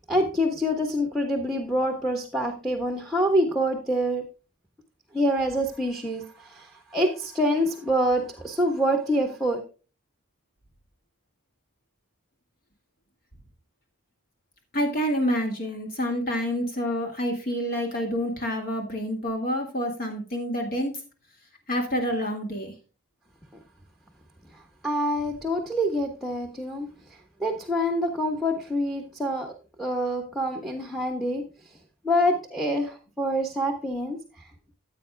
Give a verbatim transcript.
It gives you this incredibly broad perspective on how we got there here as a species. It's tense but so worth the effort. I can imagine. Sometimes uh, I feel like I don't have a brain power for something that dense after a long day. I totally get that, you know. That's when the comfort treats uh, uh, come in handy. But uh, for sapiens,